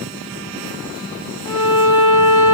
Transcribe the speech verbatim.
(no speech)